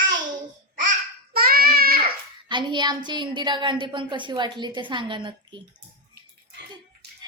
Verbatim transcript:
आणि ही आमची इंदिरा गांधी पण कशी वाटली ते सांगा नक्की.